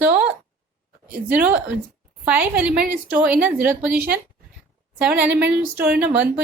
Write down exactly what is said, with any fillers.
So zero five elements store in a zeroth position, seven elements store in a one position.